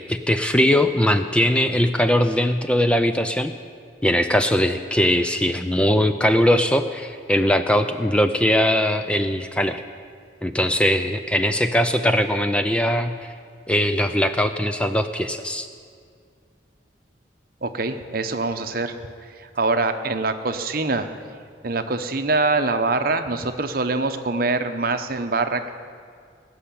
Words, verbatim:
este frío mantiene el calor dentro de la habitación y en el caso de que si es muy caluroso, el blackout bloquea el calor. Entonces, en ese caso te recomendaría eh, los blackouts en esas dos piezas. Ok, eso vamos a hacer. Ahora, en la cocina, en la cocina, en la barra, nosotros solemos comer más en barra